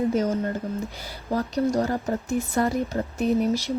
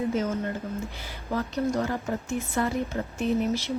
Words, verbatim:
దేవుణ్ణి అడగండి. వాక్యం ద్వారా ప్రతిసారి ప్రతి నిమిషం